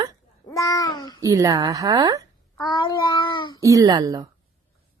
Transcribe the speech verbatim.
Ilaha illallah.